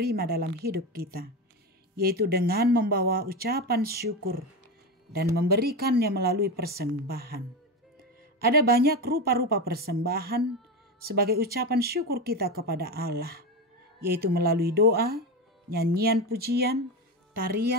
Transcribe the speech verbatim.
terima dalam hidup kita, yaitu dengan membawa ucapan syukur dan memberikannya melalui persembahan. Ada banyak rupa-rupa persembahan sebagai ucapan syukur kita kepada Allah, yaitu melalui doa, nyanyian pujian, tarian,